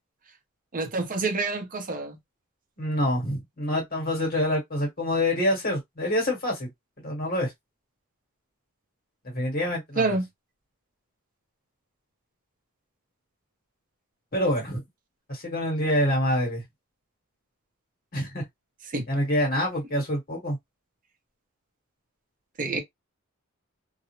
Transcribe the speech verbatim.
No es tan fácil regalar cosas. No, no es tan fácil regalar cosas como debería ser. Debería ser fácil, pero no lo es. Definitivamente no lo Claro. es. Pero bueno, así con el Día de la Madre. Sí, Ya no queda nada porque ya súper poco. sí.